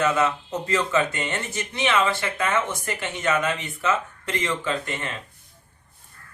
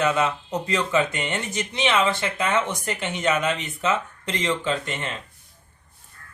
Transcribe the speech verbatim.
ज़्यादा उपयोग करते हैं, यानी जितनी आवश्यकता है उससे कहीं ज़्यादा भी इसका प्रयोग करते हैं।